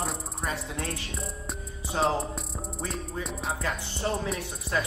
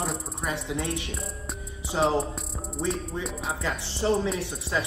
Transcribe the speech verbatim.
of procrastination. So we, we, I've got so many success